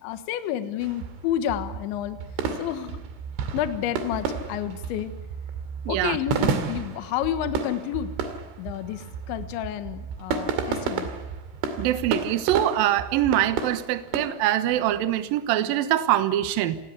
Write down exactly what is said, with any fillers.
Uh, same way doing puja and all. So not that much, I would say. Okay, Yeah. you, you how you want to conclude the this culture and uh, festival? Definitely. So, uh, in my perspective, as I already mentioned, culture is the foundation